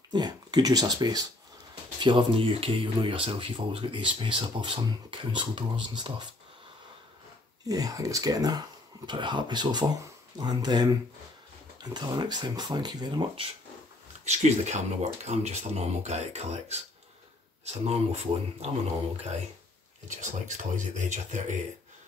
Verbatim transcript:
Yeah, good use of space. If you live in the U K, you'll know yourself, you've always got these space above some council doors and stuff. Yeah, I think it's getting there. I'm pretty happy so far. And um, until next time, thank you very much. Excuse the camera work, I'm just a normal guy that collects. It's a normal phone, I'm a normal guy. It just likes toys at the age of thirty-eight.